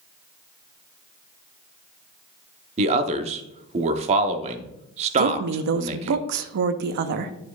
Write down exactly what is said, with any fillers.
The others, who were following, Give stopped me when those they came. books, roared the other.